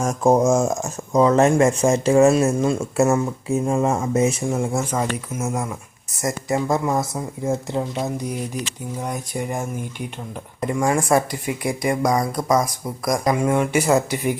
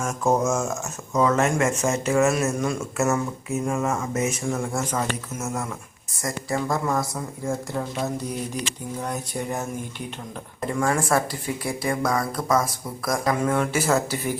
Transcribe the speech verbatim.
Online വെബ്സൈറ്റുകളിൽ നിന്നും ഒക്കെ നമുക്ക് ഇതിനുള്ള അപേക്ഷ നൽകാൻ സാധിക്കുന്നതാണ്. സെപ്റ്റംബർ മാസം ഇരുപത്തിരണ്ടാം തീയതി തിങ്കളാഴ്ച വരെ അത് നീട്ടിയിട്ടുണ്ട്. വരുമാന certificate, bank passbook, community certificate